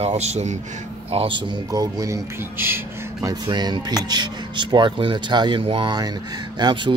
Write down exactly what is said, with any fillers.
Awesome, awesome gold winning peach, my friend. Peach, sparkling Italian wine. Absolutely.